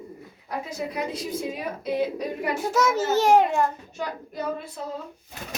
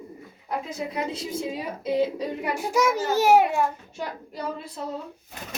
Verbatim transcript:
Arkadaşlar kardeşim seviyor. Ee, öbür kardeşim tutabiliyorum. Şu an yavruyu salalım.